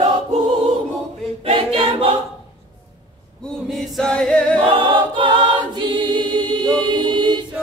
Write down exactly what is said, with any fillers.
Kumu Pekembo Kumisaye Mokondi